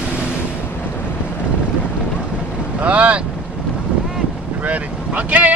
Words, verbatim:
All right. Ready. Okay.